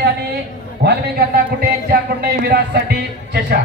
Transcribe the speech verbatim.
आणि वाल्मिकांना कुठे यांच्या कुठल्याही विरासाठी चषक